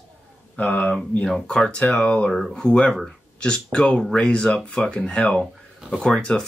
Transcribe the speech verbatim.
uh, you know, cartel or whoever. Just go raise up fucking hell according to the